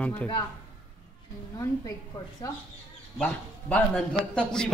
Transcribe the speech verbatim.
ಮಗ ಇನ್ನೊಂದು ಪೆಗ್ ಕೊಡ್ಸೋ ಬಾ ಬಾ ನನ್ನ ರಕ್ತ ಕುಡಿ